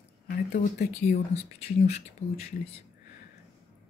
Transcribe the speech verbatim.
А это вот такие у нас печенюшки получились.